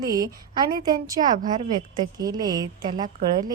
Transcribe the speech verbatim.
आणि त्यांचे आभार व्यक्त केले. त्याला कळले